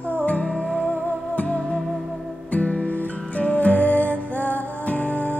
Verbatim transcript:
Oh.